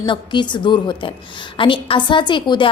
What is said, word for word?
नक्कीच दूर होतात. आणि असाच एक उद्या